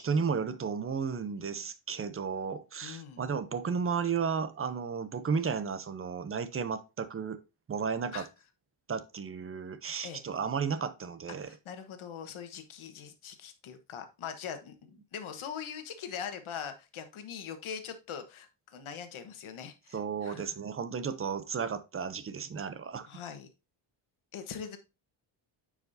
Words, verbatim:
人にもよると思うんですけど、ま、でも僕の周りは、あの、僕みたいなその内定全くもらえなかったっていうええ。人はあまりいなかったのあ、で、なるほど。そういう時期、じ時期っていうか。まあ、じゃあ、んでもそういう時期であれば、逆に余計ちょっと、こう悩んじゃいますよね。そうですね、ほんとにちょっと辛かった時期ですね、あれは。はい。え、それで